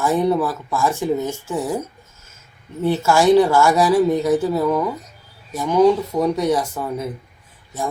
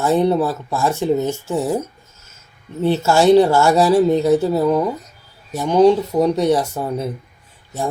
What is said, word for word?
కాయిన్లు మాకు పార్సిల్ వేస్తే మీ కాయిన్ రాగానే మీకైతే మేము అమౌంట్ ఫోన్పే చేస్తామండి.